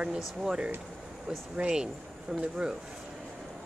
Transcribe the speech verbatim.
garden is watered with rain from the roof.